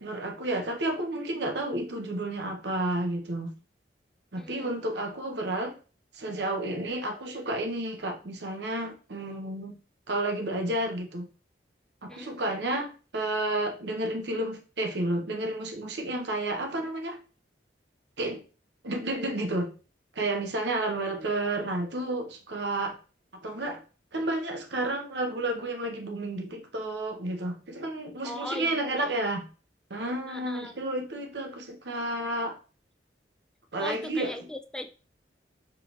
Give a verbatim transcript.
Menurut aku ya, tapi aku mungkin nggak tahu itu judulnya apa gitu. Tapi mm-mm. untuk aku berat sejauh ini aku suka ini Kak, misalnya hmm, kalau lagi belajar gitu, aku mm. sukanya uh, dengerin film, eh film, dengerin musik-musik yang kayak apa namanya, kayak deg-deg-deg gitu, kayak misalnya Alan Walker, nah itu suka. Atau enggak, kan banyak sekarang lagu-lagu yang lagi booming di TikTok gitu, itu kan musik-musiknya oh, enak-enak ya. Ah, itu itu itu aku suka. Apalagi oh, itu kayak itu